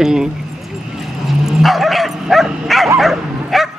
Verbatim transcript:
Sim.